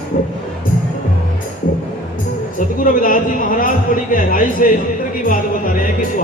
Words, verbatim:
सतगुरु रविदास जी महाराज बड़ी गहराई से अंतर की बात बता रहे हैं कि